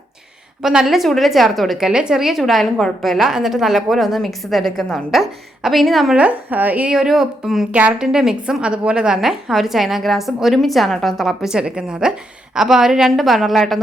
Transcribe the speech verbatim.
അപ്പോൾ നല്ല ചൂടിൽ ചേർത്ത് കൊടുക്കല്ലേ, ചെറിയ ചൂടായാലും കുഴപ്പമില്ല. എന്നിട്ട് നല്ലപോലെ ഒന്ന് മിക്സ് ചെയ്തെടുക്കുന്നുണ്ട്. അപ്പോൾ ഇനി നമ്മൾ ഈ ഒരു ക്യാരറ്റിൻ്റെ മിക്സും അതുപോലെ തന്നെ ആ ഒരു ചൈന ഗ്രാസും ഒരുമിച്ചാണ് കേട്ടോ തിളപ്പിച്ചെടുക്കുന്നത്. അപ്പോൾ ആ ഒരു രണ്ട് ബർണറിലായിട്ടൊന്ന്